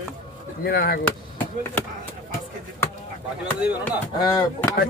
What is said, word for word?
মিরান হাগুর পাঁচ কেজি বাকি বাদ দিবেন না